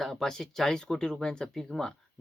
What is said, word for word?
पाचशे चाळीस कोटी रुपयांचा पिग्मा